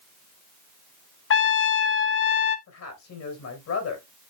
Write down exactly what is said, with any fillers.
Perhaps he knows my brother,